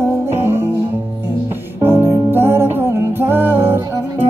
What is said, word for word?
Only you, only that I'm running past.